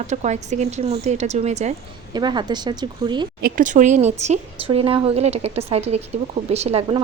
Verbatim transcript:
মাত্র কয়েক সেকেন্ডের মধ্যে এটা জমে যায়। এবার হাতের সাহায্যে ঘুরিয়ে একটু ছড়িয়ে নিচ্ছি। ছড়িয়ে নেওয়া হয়ে গেলে এটাকে একটা সাইডে রেখে দেবো, খুব বেশি লাগবে না।